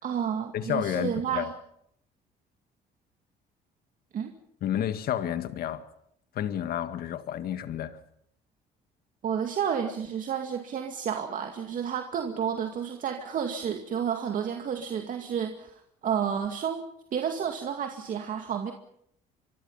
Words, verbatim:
哦，在校园也是，怎么样？那嗯，你们的校园怎么样？风景啦，或者是环境什么的？我的校园其实算是偏小吧，就是它更多的都是在课室，就会有很多间课室，但是呃，生别的设施的话，其实也还好，没